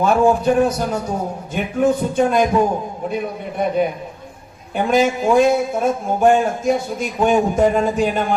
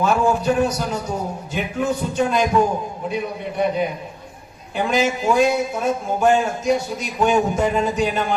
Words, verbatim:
મારું ઓબ્ઝર્વેશન હતું, જેટલું સૂચન આપ્યું વડીલો બેઠા છે એમણે કોઈ તરત મોબાઈલ અત્યાર સુધી કોઈ ઉતાર્યા નથી. એના